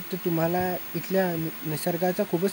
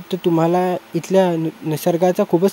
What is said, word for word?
तर तुम्हाला इथल्या निसर्गाचा खूपच